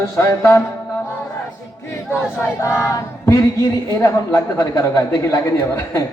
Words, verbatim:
শয়তান পীরগিরি এরকম লাগতে পারে কারো গায়ে, দেখি লাগেনি আবার।